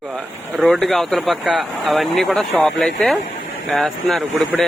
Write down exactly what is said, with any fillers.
రోడ్డుకి అవతల పక్క అవన్నీ కూడా షాపులు అయితే వేస్తున్నారు. ఇప్పుడు ఇప్పుడే